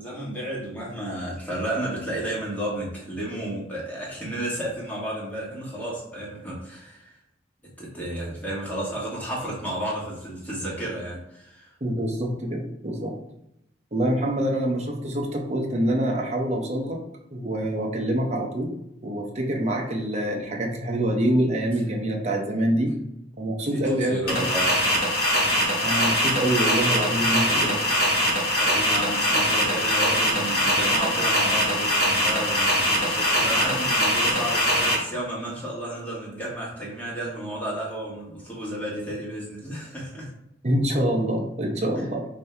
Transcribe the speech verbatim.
زمن بعد ومهما اتفرقنا بتلاقي دايما اللي هو بنتكلمه اكننا لسه قاعدين مع بعض امبارح، لان خلاص فاهم ات- ات- يعني فاهم خلاص اخدنا اتحفرت مع بعض في في الذاكره يعني. بالظبط كده، بالظبط. والله يا محمد، انا لما شفت صورتك قلت ان انا احاول اوصل لك و- واكلمك على طول، وافتكر معاك ال- الحاجات الحلوه دي والايام الجميله بتاعت زمان دي. ومبسوط اكيد قوي قوي. خير والله. انا مبسوط قوي والله العظيم ان انت كده. حبيبي يا عم تسلم لي، لان برضه نتجمعوا كده مع بعض ونشتغل ونشوف كده. انا عارف ان الموضوع صعب شويه، بس يوما ما ان شاء الله هنقدر نتجمع التجميع ديت ونقعد على القهوه ونطلبوا زبادي تاني باذن الله. ان شاء الله، ان شاء الله.